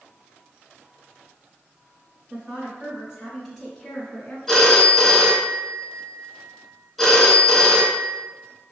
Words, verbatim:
The thought of Herbert's having to take care of her air